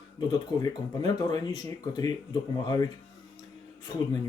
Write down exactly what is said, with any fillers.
додаткові компоненти органічні, котрі допомагають схудненню.